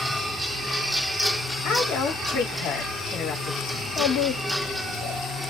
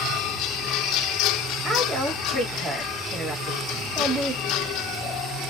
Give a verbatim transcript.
I don't treat her, interrupted Bobby.